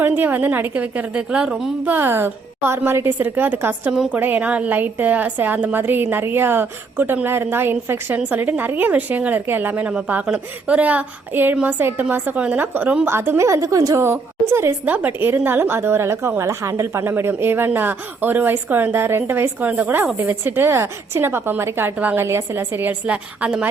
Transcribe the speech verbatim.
குழந்தைய வந்து நடிக்க வைக்கிறதுக்குலாம் ரொம்ப ஃபார்மாலிட்டிஸ் இருக்குது. அது கஷ்டமும் கூட. ஏன்னா லைட்டு அந்த மாதிரி நிறைய கூட்டம்லாம் இருந்தால் இன்ஃபெக்ஷன் சொல்லிட்டு நிறைய விஷயங்கள் இருக்குது. எல்லாமே நம்ம பார்க்கணும். ஒரு ஏழு மாதம் எட்டு மாதம் குழந்தைனா ரொம்ப அதுவுமே வந்து கொஞ்சம் கொஞ்சம் ரிஸ்க் தான். பட் இருந்தாலும் அது ஓரளவுக்கு அவங்களால ஹேண்டில் பண்ண முடியும். ஈவன் ஒரு வயசு குழந்தை ரெண்டு வயசு குழந்தை கூட அப்படி வச்சுட்டு சின்ன பாப்பா மாதிரி காட்டுவாங்க இல்லையா சில சீரியல்ஸில், அந்த மாதிரி